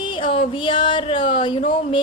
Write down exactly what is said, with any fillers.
uh, we are uh, you know making